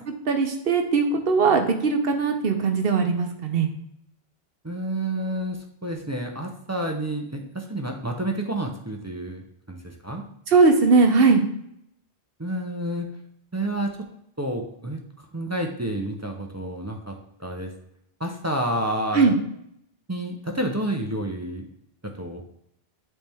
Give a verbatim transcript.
作ったりしてっていうことはできるかなっていう感じではありますかね？うーん、そうですね。朝にえ、朝にままとめてご飯を作るという感じですか？そうですね、はい。うーん、それはちょっと、え、考えてみたことなかったです。朝はい。に、例えばどういう料理だと